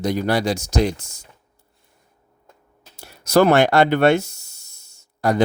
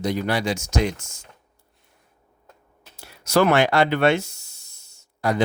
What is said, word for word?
the United States. So my advice